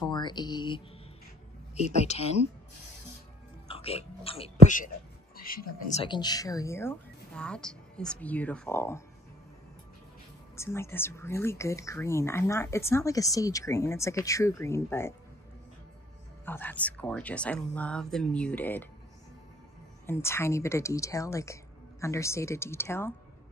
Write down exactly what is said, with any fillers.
for a eight by ten. Okay, let me push it up. Push it up in so I can show you. That is beautiful. It's in like this really good green. I'm not, it's not like a sage green. It's like a true green, but oh, that's gorgeous. I love the muted and tiny bit of detail, like understated detail.